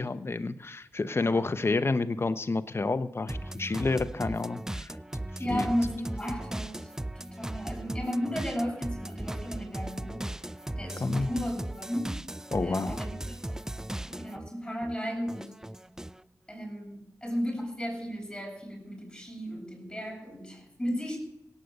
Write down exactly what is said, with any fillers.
Hand nehmen. Für, für eine Woche Ferien mit dem ganzen Material und brauche ich noch einen Skilehrer, keine Ahnung. Ja, aber das ist doch einfach. Also, ja, mein Bruder, der läuft jetzt immer, der läuft immer den Berg. Der ist Kann super geworden. Oh, wow. Der geht auch zum Paragliden und ähm, also wirklich sehr viel, sehr viel mit dem Ski und dem Berg und mit sich